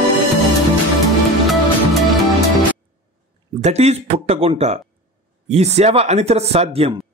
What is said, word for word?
That is Puttagunta. ఈ సేవ అనితర సాధ్యం.